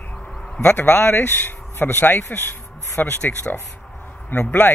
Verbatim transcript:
Wat de waarde is van de cijfers van de stikstof. En hoe blijkt